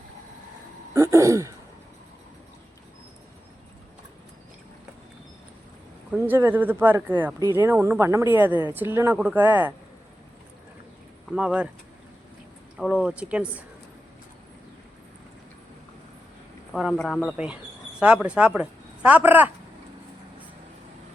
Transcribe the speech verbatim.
கொஞ்சம் வெது வெதுப்பாக இருக்குது. அப்படி இல்லைன்னா ஒன்றும் பண்ண முடியாது. சில்லுனா கொடுக்க அம்மாவர் அவ்வளோ சிக்கன்ஸ் போகிறான் பாரு ஆம்பளை பையன். சாப்பிடு சாப்பிடு சாப்பிட்றா.